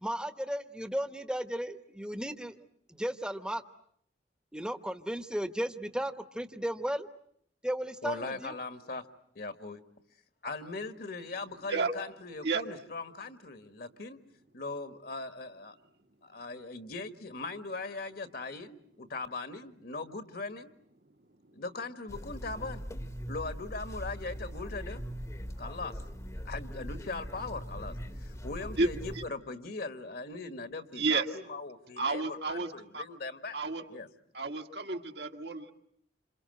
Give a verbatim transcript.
Ma ajere, you don't need ajere. You need just almak. You know, convince your just bitako, treat them well. They will stand with Wallahi you. kalam sah ya akhui. Al military ya yeah, بخلي country yeah. يكون strong country لكن لو الجيش ما عنده أي حاجة تاين وتعبانين no good training the country بيكون تعبان. لو أدود أمور حاجة إنت قلت ده خلاص أدود شال power خلاص. ويوم تجيب رفجي اللي نده في Yes, I was, I was, bring them back. I was, yes. I was coming to that wall.